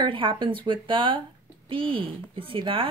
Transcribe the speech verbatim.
It happens with the B. You see that?